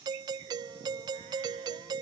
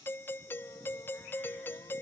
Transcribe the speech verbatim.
(no speech)